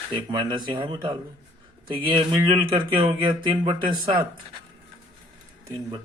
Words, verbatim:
तो एक माइनस यहाँ भी डाल दो, तो ये मिलजुल करके हो गया तीन बटे सात, तीन बटे